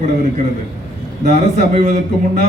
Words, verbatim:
இருக்கிறது. இந்த அரசு அமைவதற்கு முன்னால்